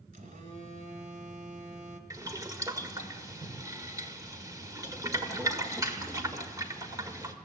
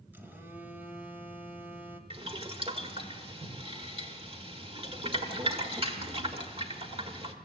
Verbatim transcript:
(no speech)